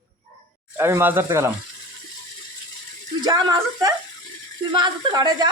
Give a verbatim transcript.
আমি মাছ ধরতে গেলাম। তুই যা মাছ ধরতে, তুই মাছ ধরতে ঘাটে যা।